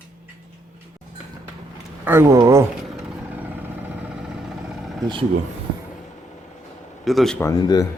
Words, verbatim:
아이고 몇 시고 여덟 시 반인데